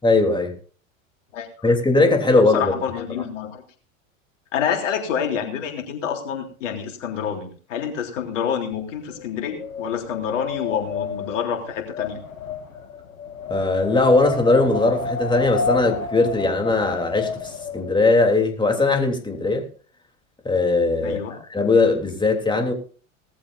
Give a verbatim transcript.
ايوه ايوه. هي اسكندريه كانت حلوه برضه بصراحه برضه دي. انا عايز اسالك سؤال، يعني بما انك انت اصلا يعني اسكندراني، هل انت اسكندراني مقيم في اسكندريه ولا اسكندراني ومتغرب في حته تانيه؟ آه لا، هو انا اسكندراني متغرب في حته تانية، بس انا كبرت يعني انا عشت في اسكندريه. ايه هو اصلا اهلي من اسكندريه. آه ايوه. انا ابويا بالذات يعني.